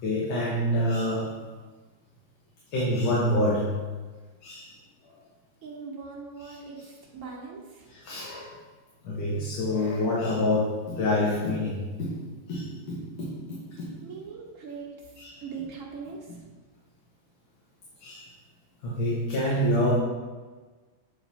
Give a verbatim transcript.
Okay, and uh, in one word, In one word, it's balance. okay, so what about life meaning? Meaning creates deep happiness. Okay, can love